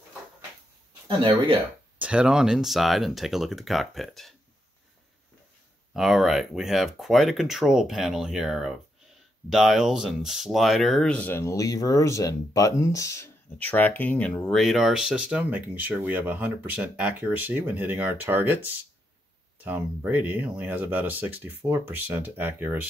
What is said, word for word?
And there we go. Let's head on inside and take a look at the cockpit. All right, we have quite a control panel here of dials and sliders and levers and buttons, a tracking and radar system, making sure we have one hundred percent accuracy when hitting our targets. Tom Brady only has about a sixty-four percent accuracy.